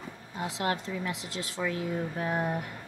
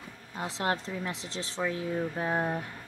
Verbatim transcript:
I also have three messages for you, Belle.